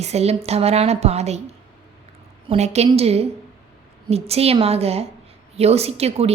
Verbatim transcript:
செல்லும் தவறான பாதை. உனக்கென்று நிச்சயமாக யோசிக்கக்கூடிய